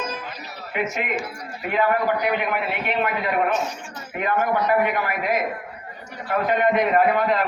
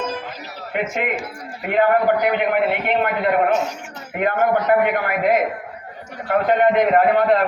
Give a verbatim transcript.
తెచ్చి శ్రీరాములకు పట్టాభిషేకం అయితే నీకేం మంచి జరుగును? శ్రీరాములకు పట్టాభిషేకం అయితే కౌశల్యాదేవి రాజమాత